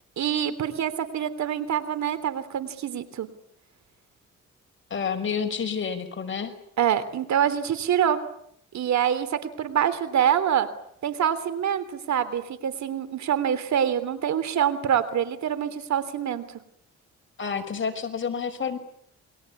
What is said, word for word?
E porque a Safira também tava, né? Tava ficando esquisito. É, meio anti-higiênico, né? É, então a gente tirou. E aí, só que por baixo dela tem só o cimento, sabe? Fica assim, um chão meio feio, não tem um chão próprio, é literalmente só o cimento. Ah, então você vai precisar fazer uma reforma